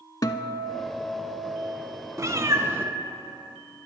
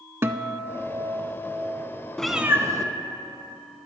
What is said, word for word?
(no speech)